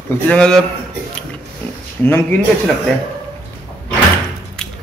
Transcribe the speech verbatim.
thực sự là nằm kín cái chưa đặc đẹp.